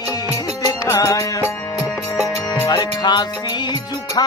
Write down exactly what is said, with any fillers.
दिखाया, हर खांसी जुकाम